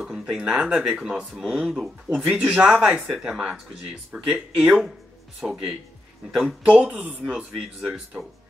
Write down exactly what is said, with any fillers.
que não tem nada a ver com o nosso mundo, o vídeo já vai ser temático disso, porque eu sou gay. Então, em todos os meus vídeos eu estou.